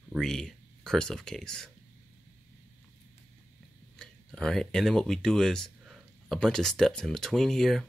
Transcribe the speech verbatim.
recursive case. All right, and then what we do is a bunch of steps in between here.